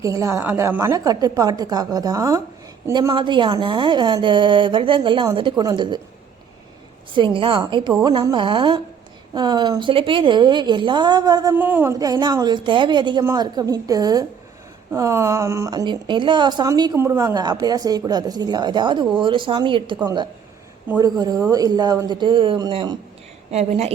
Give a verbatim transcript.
ஓகேங்களா. அந்த மனக்கட்டுப்பாட்டுக்காக தான் இந்த மாதிரியான அந்த விரதங்கள்லாம் வந்துட்டு கொண்டு வந்தது. சரிங்களா. இப்போது நம்ம சில பேர் எல்லா விரதமும் வந்துட்டு ஏன்னா அவங்களுக்கு தேவை அதிகமாக இருக்குது அப்படின்ட்டு அந்த எல்லா சாமியும் கும்பிடுவாங்க. அப்படிலாம் செய்யக்கூடாது. சரிங்களா. ஏதாவது ஒரு சாமி எடுத்துக்கோங்க. முருகரோ இல்லை வந்துட்டு வினா